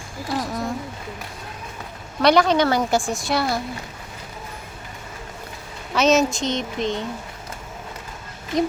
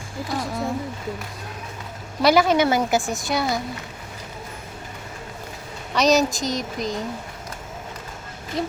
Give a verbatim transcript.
Ito uh -uh. Malaki naman kasi siya. Ayan, chippy. Yung